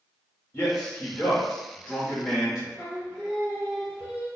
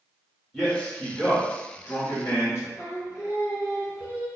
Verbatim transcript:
Yes, keep it up, drunken man. I'm good at being